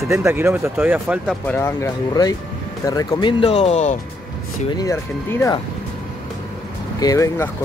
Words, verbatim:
setenta kilómetros todavía falta para Angra do Rei. Te recomiendo, si venís de Argentina, que vengas con